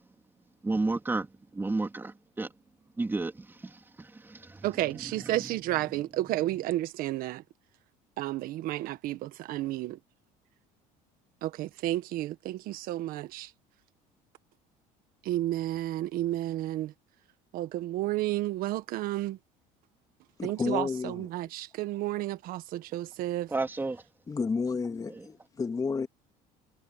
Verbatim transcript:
One more car. One more car. Yeah, you good. Okay, she says she's driving. Okay, we understand that. Um, that you might not be able to unmute. Okay, thank you. Thank you so much. Amen. Amen. Well, good morning. Welcome. Good Thank you all so morning. much. Good morning, Apostle Joseph. Apostle. Good morning. Good morning.